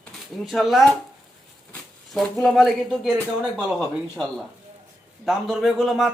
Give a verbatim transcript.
ইনশাআল্লাহ সবগুলো মালে কিন্তু গ্যারান্টি অনেক ভালো হবে ইনশাআল্লাহ। দাম ধরবে এগুলো মাত্র